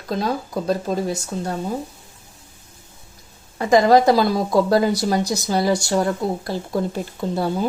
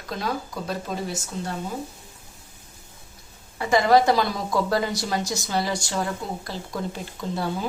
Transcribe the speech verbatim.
పెట్టుకున్న కొబ్బరి పొడి వేసుకుందాము. ఆ తర్వాత మనము కొబ్బరి నుంచి మంచి స్మెల్ వచ్చే వరకు కలుపుకొని పెట్టుకుందాము.